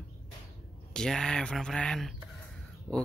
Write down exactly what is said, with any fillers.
Yeah, friend-friend.